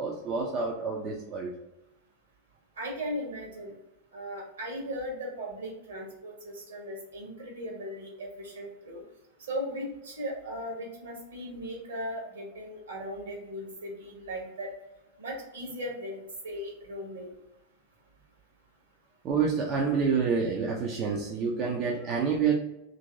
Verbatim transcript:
was, was out of this world. I can imagine. Uh, I heard the public transport system is incredibly efficient through, so which uh, which must be make uh, getting around a huge city like that much easier than say roaming. Oh, it's unbelievable efficiency. You can get anywhere